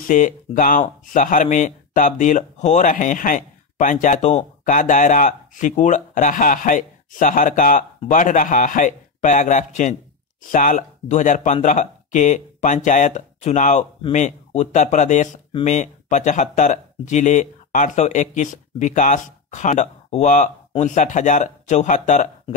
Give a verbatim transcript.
से गांव शहर में तब्दील हो रहे हैं। पंचायतों का दायरा सिकुड़ रहा है, शहर का बढ़ रहा है। Paragraph change. साल दो हज़ार पंद्रह के पंचायत चुनाव में उत्तर प्रदेश में पचहत्तर जिले, आठ सौ इक्कीस विकास खंड व उनसठ हजार चौहत्तर